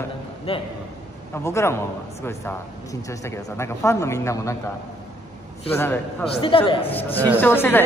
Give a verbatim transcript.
ね、僕らもすごいさ緊張したけどさ、なんかファンのみんなもなんかすごいなんかしてたね、緊張してたよ。